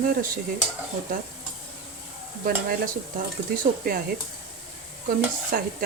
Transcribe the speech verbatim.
सुंदर असे हे होतात. बनवायला सुद्धा अगदी सोपे आहेत. कमी साहित्य